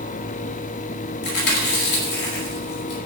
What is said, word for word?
(no speech)